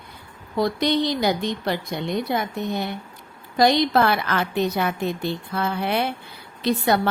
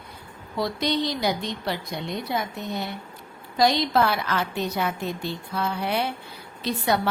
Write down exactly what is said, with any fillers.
होते ही नदी पर चले जाते हैं। कई बार आते जाते देखा है कि समा